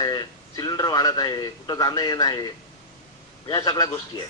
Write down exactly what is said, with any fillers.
Cylinder वाढत आहे, कुठं जाणं येणं आहे, या सगळ्या गोष्टी आहे.